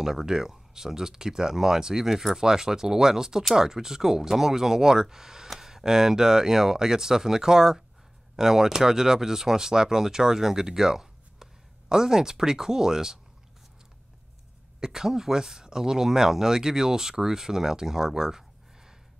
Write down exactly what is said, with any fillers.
will never do. So just keep that in mind. So even if your flashlight's a little wet, it'll still charge, which is cool, because I'm always on the water. And, uh, you know, I get stuff in the car, and I want to charge it up. I just want to slap it on the charger, I'm good to go. Other thing that's pretty cool is it comes with a little mount. Now, they give you little screws for the mounting hardware.